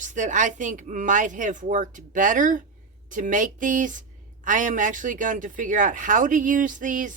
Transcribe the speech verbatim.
that I think might have worked better to make these. I am actually going to figure out how to use these